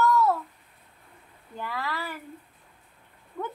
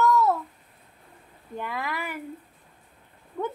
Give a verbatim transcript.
Yan.